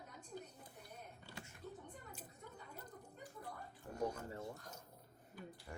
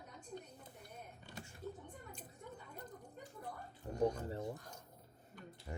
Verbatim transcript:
남친도 있는데 너 동생한테 그 정도 알려도 못 베풀어? 엄마가 매워? 응.